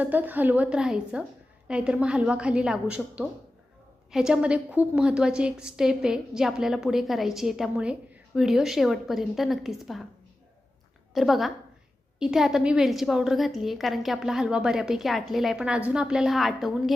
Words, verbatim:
सतत हलवत राहायचं, नाहीतर मग हलवा खाली लागू शकतो. ह्याच्यामध्ये खूप महत्त्वाची एक स्टेप आहे जी आपल्याला पुढे करायची आहे, त्यामुळे व्हिडिओ शेवटपर्यंत नक्कीच पहा. तर बघा, इथे आता मी वेलची पावडर घातली आहे कारण की आपला हलवा बऱ्यापैकी आटलेला आहे, पण अजून आपल्याला हा आटवून घ्या